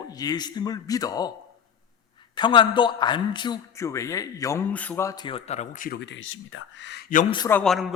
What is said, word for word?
예수님을 믿어 평안도 안주교회의 영수가 되었다라고 기록이 되어 있습니다. 영수라고 하는